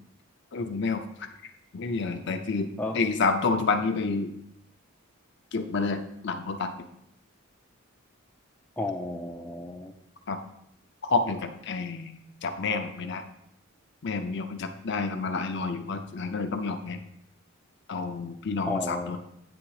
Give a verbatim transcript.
เออผมไม่เอาไม่มีอะไรแต่คือไอ้สามตัวปัจจุบันนี้ไปเก็บมาเลยหลังโลตัสอ๋อครับครอบเดียวกับไอ้จับแม่ผมไม่ได้แม่ผมยอมจับได้ทำมาหลายรอยอยู่ก็สุดท้ายก็เลยต้องยอมแพ้เอาพี่น้องอ๋อมาสามตัว